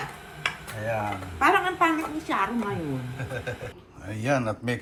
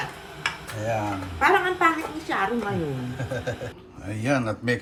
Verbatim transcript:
Ayan. Parang ang pangit ni Sharon ngayon. Ayan, at may